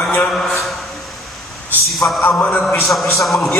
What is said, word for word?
Sifat amanat bisa-bisa menghilang.